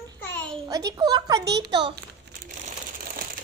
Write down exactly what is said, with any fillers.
Okay. O di kuha ka dito.